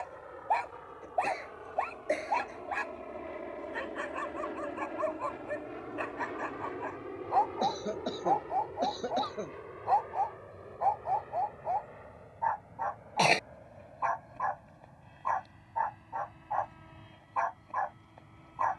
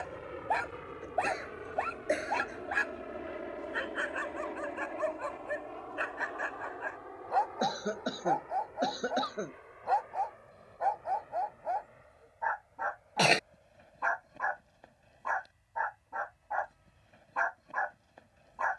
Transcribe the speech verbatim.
(no speech)